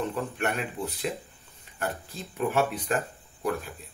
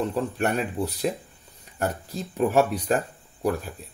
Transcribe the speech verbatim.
কোন কোন প্ল্যানেট বসছে আর কি প্রভাব বিস্তার করে থাকে।